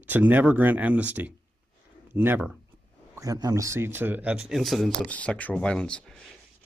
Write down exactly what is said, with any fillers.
to never grant amnesty. Never grant amnesty to incidents of sexual violence.